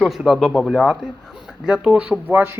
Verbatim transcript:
що сюди додати, для того, щоб ваші